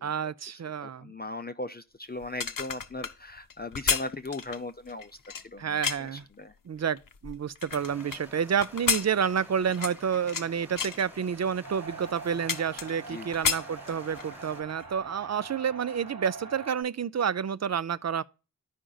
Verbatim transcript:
আচ্ছা। তখন মা অনেক অসুস্থ ছিল। মানে একদম আপনার আ বিছানা থেকে উঠার মতনই অবস্থা ছিল না হ্যাঁ, আরকি হ্যাঁ। আসলে। যাক বুঝতে পারলাম বিষয়টা। এই যে আপনি নিজে রান্না করলেন হয়তো মানে এটা থেকে আপনি নিজেও অনেকটা অভিজ্ঞতা পেলেন যে আসলে কি, জি, কি জি। রান্না করতে হবে, করতে হবে না। তো আ আসলে মানে এই যে ব্যস্ততার কারণে কিন্তু আগের মতো রান্না করা